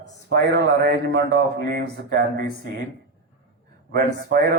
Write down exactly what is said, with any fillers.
Spiral arrangement of leaves can be seen. When spiral